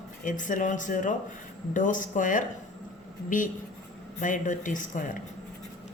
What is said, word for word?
Epsilon zero Dr square B by Dr T square.